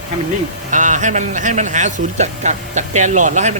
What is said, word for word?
ให้มันนิ่งอ่าให้มันให้มันหาศูนย์จากกับจากแกนหลอดแล้วให้มัน